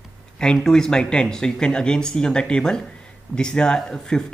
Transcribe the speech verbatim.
and two is my ten. So you can again see on the table, this is a fifty